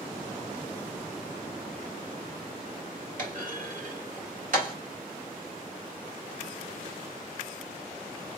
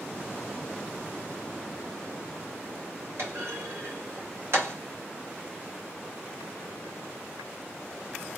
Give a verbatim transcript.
(no speech)